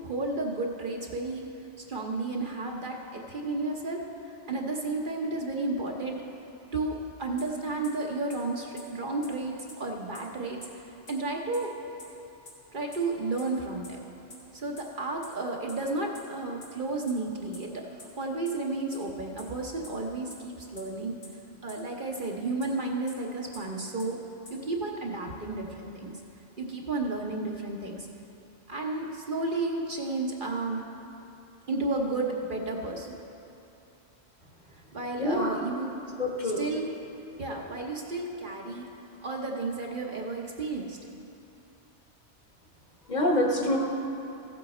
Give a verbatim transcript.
hold the good traits very strongly and have that ethic in yourself. And at the same time, it is very important to understand the, your wrong, wrong traits or bad traits and try to try to learn from them. So the arc, uh, it does not uh, close neatly, it always remains open. A person always keeps learning. Uh, like I said, human mind is like a sponge, so you keep on adapting different things, you keep on learning different things, and slowly you change um, into a good, better person. While uh, you so still, yeah, while you still carry all the things that you have ever experienced. Yeah, that's true.